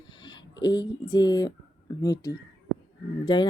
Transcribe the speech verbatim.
এই যে মেয়েটি, জানি